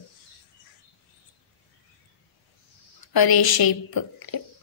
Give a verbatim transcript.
or A shape.